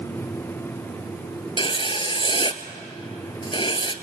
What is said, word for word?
(no speech)